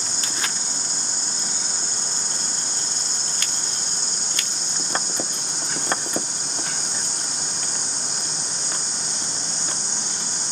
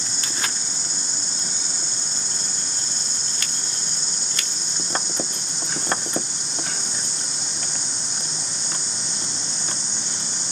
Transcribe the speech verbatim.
(no speech)